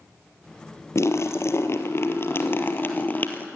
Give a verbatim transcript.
(no speech)